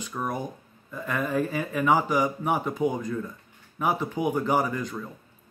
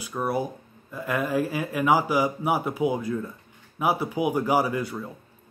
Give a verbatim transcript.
girl, and, and not the not the pull of Judah, not the pull of the God of Israel.